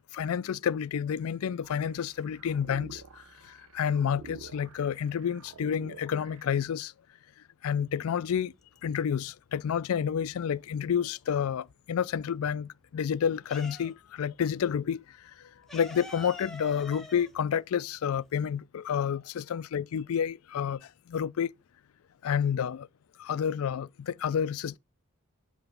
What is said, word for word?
financial stability. They maintain the financial stability in banks and markets, like uh, intervenes during economic crisis. And technology introduce technology and innovation, like introduced uh, you know central bank digital currency, like digital rupee. Like they promoted uh, rupee contactless uh, payment uh, systems like U P I, uh, rupee, and uh, other uh, the other systems.